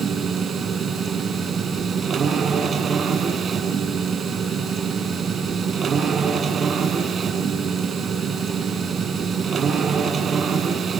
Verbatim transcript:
(no speech)